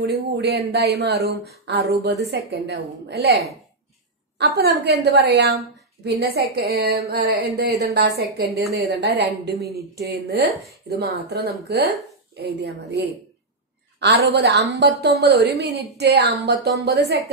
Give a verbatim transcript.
കൂടി കൂടി എന്തായി മാറും? അറുപത് സെക്കൻഡ് ആവും അല്ലെ. അപ്പൊ നമുക്ക് എന്ത് പറയാം? പിന്നെ സെക്ക എന്ത് എഴുതണ്ട? സെക്കൻഡ് എന്ന് എഴുതണ്ട, രണ്ട് മിനിറ്റ് എന്ന് ഇത് മാത്രം നമുക്ക് എഴുതിയാൽ മതി. അറുപത് അമ്പത്തൊമ്പത് ഒരു മിനിറ്റ് അമ്പത്തൊമ്പത് സെക്കൻഡ്